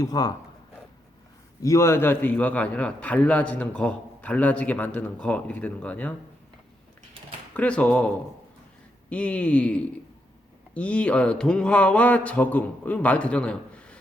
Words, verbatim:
이화, 이화여자 할 때 이화가 아니라 달라지는 거, 달라지게 만드는 거 이렇게 되는 거 아니야? 그래서 이, 이 어, 동화와 적응, 말 되잖아요.